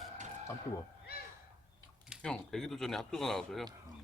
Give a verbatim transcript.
안 뜨거. 형, 되기도 전에 합주가 나왔어요.